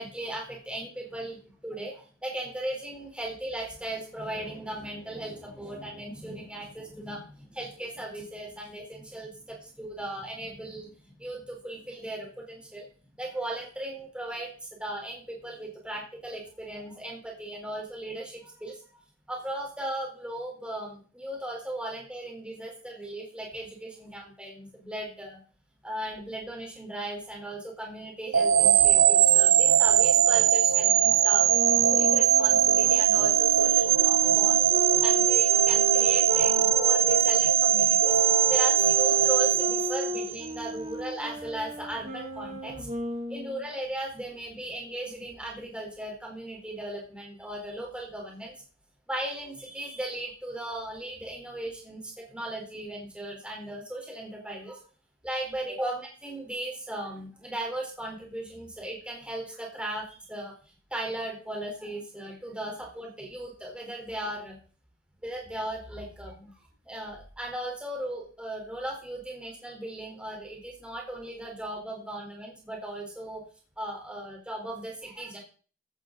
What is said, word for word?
directly affect young people today, like encouraging healthy lifestyles, providing the mental health support, and ensuring access to the healthcare services and essential steps to the enable youth to fulfill their potential. Like volunteering provides the young people with practical experience, empathy, and also leadership skills. Across the globe, um, youth also volunteer in disaster relief, like education campaigns, blood uh, and blood donation drives, and also community health initiatives. Uh, this service culture strengthens the civic responsibility and also social blo- bonds, and they can create a more resilient communities. Whereas youth roles differ between the rural as well as the urban context. In rural areas, they may be engaged in agriculture, community development, or the local governance. While in cities, they lead to the lead innovations, technology ventures, and uh, social enterprises. Like by recognizing these um, diverse contributions, it can help the crafts uh, tailored policies uh, to the support the youth, whether they are whether they are like um, uh, and also ro- uh, role of youth in national building, or it is not only the job of governments but also uh, uh, job of the citizen.